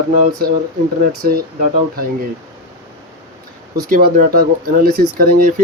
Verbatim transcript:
Terminal से और internet से डाटा उठाएंगे। उसके बाद डाटा को एनालिसिस करेंगे, फिर